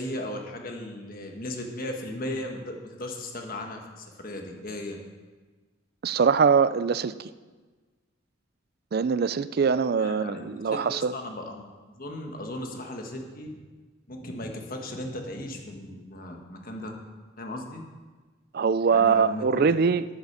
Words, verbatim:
هي او الحاجه اللي بنسبه مية في المية ما ت- ما تقدرش تستغنى عنها في السفريه دي، ايه هي؟ الصراحة اللاسلكي، لأن اللاسلكي أنا لا ما- لو اللاسلكي يا اسطى، حصل. انا بقى اظن اظن الصراحه اللاسلكي ممكن ما يكفكش ان انت تعيش في ال- في المكان ده، فاهم قصدي؟ هو يعني من كتر اوريدي